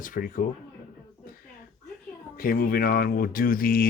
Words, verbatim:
That's pretty cool. Okay, moving on. We'll do the